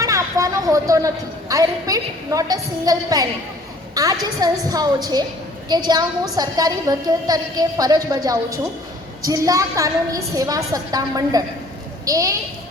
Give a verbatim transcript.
પણ આપવાનો હોતો નથી. આઈ repeat, not a single penny. આ જે સંસ્થાઓ છે કે જ્યાં હું સરકારી વકીલ તરીકે ફરજ બજાવું છું, જિલ્લા કાનૂની સેવા સત્તા મંડળ, એ